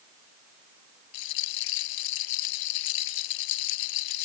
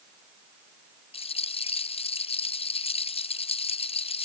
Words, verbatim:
(no speech)